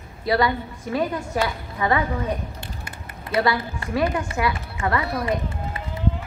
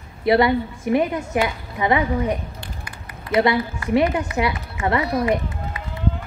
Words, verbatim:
よばん指名打者川越、よばん指名打者川越。